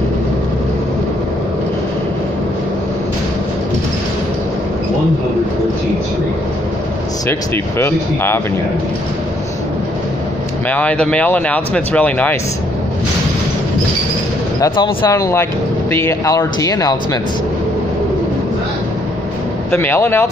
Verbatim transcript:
one hundred fourteenth Street. sixty-fifth Avenue. Man, the mail announcement's really nice. That's almost sounding like the L R T announcements. The mail announcement.